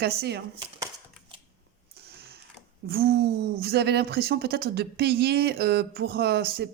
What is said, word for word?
cassé. Hein. Vous, vous avez l'impression peut-être de payer euh, pour... Euh, ces